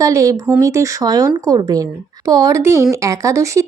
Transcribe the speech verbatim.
প্রাতঃকালে ভূমিতে শয়ন করবেন। পরদিন একাদশী